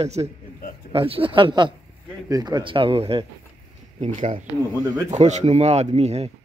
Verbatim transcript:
ऐसे माशाअल्लाह, देखो अच्छा वो है इनका खुशनुमा आदमी है।